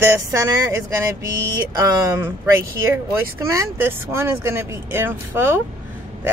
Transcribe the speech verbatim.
The center is going to be um, right here, voice command. This one is going to be info.